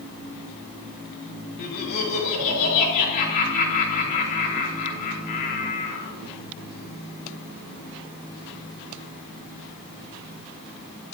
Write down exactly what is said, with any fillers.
(no speech)